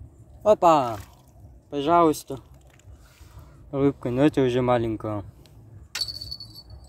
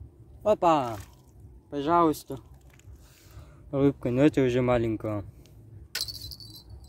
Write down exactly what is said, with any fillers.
Опа! Пожалуйста. Рыбка, но это уже маленькая.